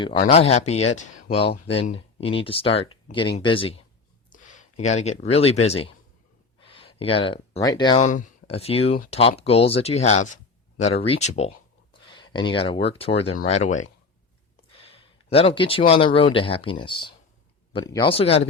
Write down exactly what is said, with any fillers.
you are not happy yet, well, then you need to start getting busy. You got to get really busy. You got to write down a few top goals that you have that are reachable, and you got to work toward them right away. That'll get you on the road to happiness. But you also got to be